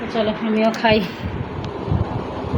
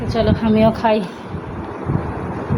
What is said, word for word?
চলো আমিও খাই।